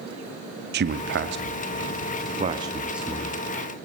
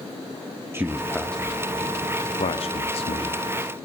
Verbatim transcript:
She was better. Flash was smooth.